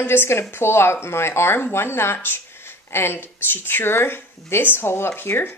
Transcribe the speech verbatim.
I'm just going to pull out my arm one notch and secure this hole up here.